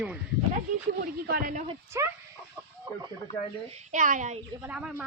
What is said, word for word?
এটা দেশি মুরগি করানো হচ্ছে। খেতে চাইলে এ আয় আয় এবার আমার